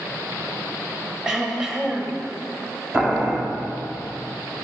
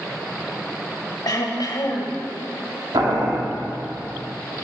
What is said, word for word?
(no speech)